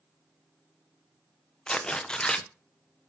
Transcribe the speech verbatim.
(no speech)